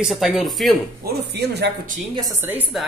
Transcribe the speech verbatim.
Você está em Ouro Fino? Ouro Fino, Jacutinga, essas três cidades.